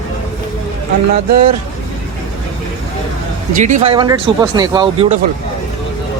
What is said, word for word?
Another G T five hundred Super Snake. Wow, beautiful.